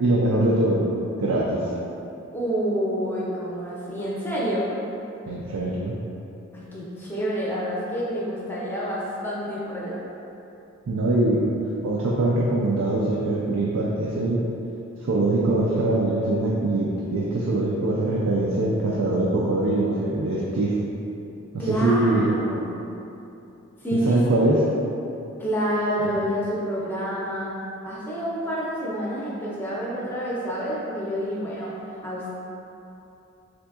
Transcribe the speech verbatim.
Y lo mejor de todo, gratis. Uy, ¿cómo así? ¿En serio? ¿En serio? Ay, qué chévere. La verdad es que me gustaría bastante ir por allá. No, y otro plan recomendado si quieres venir pa- es el zoológico nacional. Es una, y este zoológico hace referencia al cazador de cocodrilos de, de Steve. No sé si, Claro. ¿sí Sí, sí, sabes cuál sí. es? Claro, yo veía su programa. Hace un par de semanas empecé a verlo otra vez, ¿sabes? Porque yo dije, bueno,